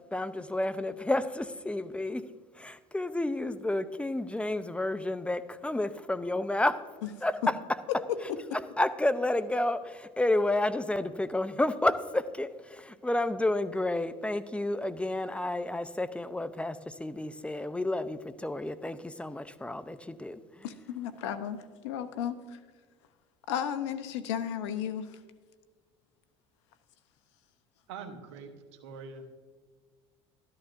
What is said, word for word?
I'm just laughing at Pastor C B because he used the King James version that cometh from your mouth. I couldn't let it go. Anyway, I just had to pick on him for a second. But I'm doing great. Thank you again. I, I second what Pastor C B said. We love you, Pretoria. Thank you so much for all that you do. No problem. You're welcome. Uh, Minister John, how are you? I'm great, Pretoria.